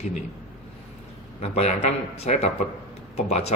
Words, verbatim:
gini. Nah, bayangkan saya dapat pembaca